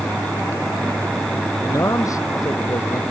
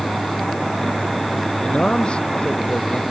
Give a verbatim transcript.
Tamam.